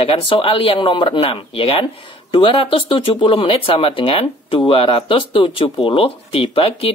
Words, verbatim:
Ya kan, soal yang nomor enam, ya kan? dua ratus tujuh puluh menit sama dengan dua ratus tujuh puluh dibagi